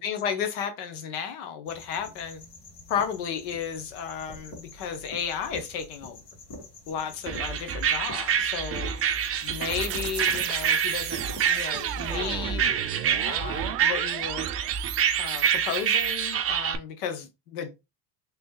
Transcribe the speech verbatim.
things like this happens now, what happened probably is um, because A I is taking over lots of uh, different jobs. So maybe, you know, he doesn't, you know, need uh, what you were uh, proposing um, because the